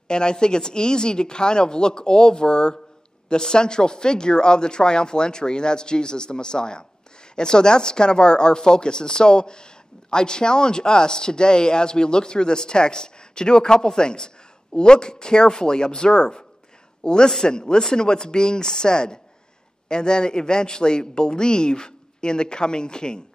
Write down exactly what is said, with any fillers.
And I think it's easy to kind of look over the central figure of the triumphal entry, and that's Jesus the Messiah. And so that's kind of our, our focus. And so I challenge us today as we look through this text to do a couple things. Look carefully, observe, listen, listen to what's being said, and then eventually believe in the coming King.